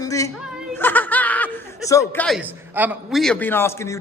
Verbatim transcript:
Andy. So, guys, um, we have been asking you